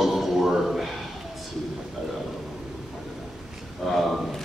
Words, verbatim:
for, let's see, I don't know. Um,